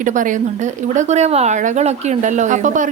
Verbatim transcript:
ഇത് പറയുന്നുണ്ട്. ഇവിടെ കുറേ വാഴകളൊക്കെ ഉണ്ടല്ലോ. അപ്പോൾ